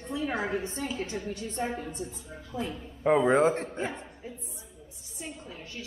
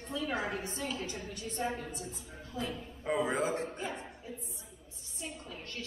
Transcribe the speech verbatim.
Cleaner under the sink. It took me two seconds. It's clean. Oh, really? Yeah, it's sink cleaner. She